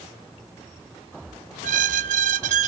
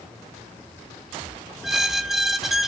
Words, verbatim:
(no speech)